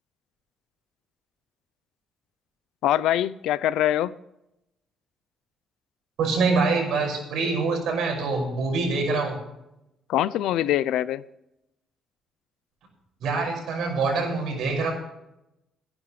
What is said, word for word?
और भाई क्या कर रहे हो? कुछ नहीं भाई, बस फ्री हूँ इस समय तो मूवी देख रहा हूँ। कौन सी मूवी देख रहे थे? यार इस समय बॉर्डर मूवी देख रहा हूँ।